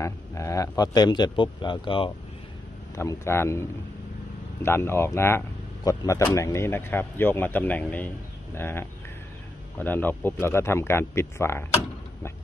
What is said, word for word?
นะฮะพอเต็มเสร็จปุ๊บเราก็ทำการดันออกนะกดมาตำแหน่งนี้นะครับโยกมาตำแหน่งนี้นะฮะพอดันออกปุ๊บเราก็ทำการปิดฝา